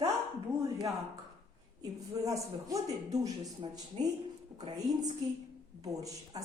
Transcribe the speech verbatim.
та буряк. І в нас виходить дуже смачний український борщ.